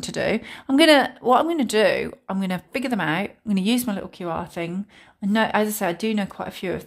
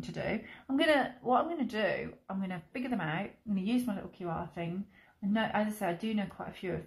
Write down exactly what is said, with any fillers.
to do. I'm gonna, what I'm gonna do, I'm gonna figure them out. I'm gonna use my little Q R thing. I know, as I said, I do know quite a few of